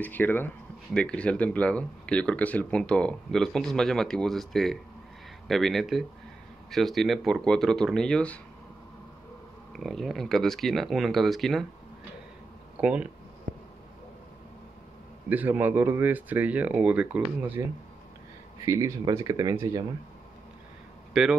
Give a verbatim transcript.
Izquierda de cristal templado, que yo creo que es el punto de los puntos más llamativos de este gabinete. Se sostiene por cuatro tornillos, vaya, en cada esquina, uno en cada esquina, con desarmador de estrella o de cruz, más bien Phillips me parece que también se llama, pero